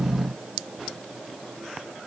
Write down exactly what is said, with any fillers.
(no speech)